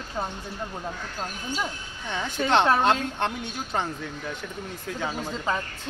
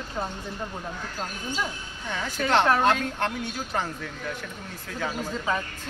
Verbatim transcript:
Transgender বলে, আমি তো ট্রান্সজেন্ডার। হ্যাঁ সেটা আমি আমি নিজেও ট্রান্সজেন্ডার, সেটা তুমি নিশ্চয়ই জানো। বুঝতে পারছি,